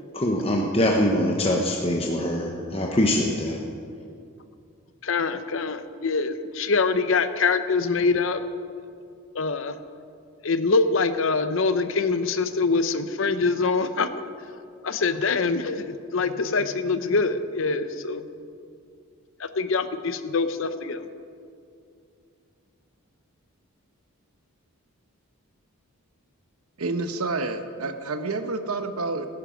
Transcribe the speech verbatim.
Cool. I'm definitely going to touch space with her. I appreciate that. Kind of, kind of, yeah. She already got characters made up. Uh, it looked like a Northern Kingdom sister with some fringes on. I said, damn, like this actually looks good. Yeah, so I think y'all could do some dope stuff together. Hey, Nasaya, have you ever thought about